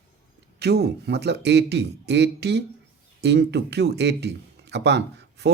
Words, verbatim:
Q मतलब eighty eighty into Q eighty अपान